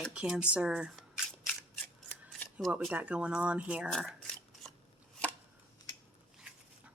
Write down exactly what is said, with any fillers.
Cancer, what we got going on here.